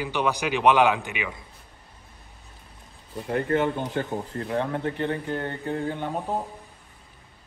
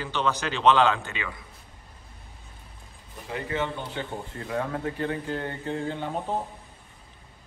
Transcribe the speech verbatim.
va a ser igual a la anterior. Pues ahí queda el consejo. Si realmente quieren que quede bien la moto,